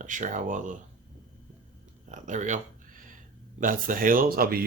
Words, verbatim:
Not sure how well the... Uh, there we go. That's the halos. I'll be